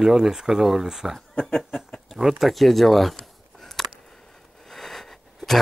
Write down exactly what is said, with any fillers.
Зеленый, сказал Лиса. Вот такие дела.